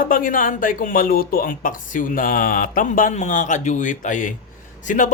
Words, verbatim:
Habang inaantay kong maluto ang paksiw na tamban mga kajuit ay sinabay